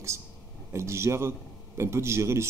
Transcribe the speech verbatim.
Elle digère, elle peut digérer les